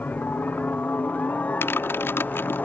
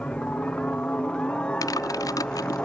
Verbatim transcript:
(no speech)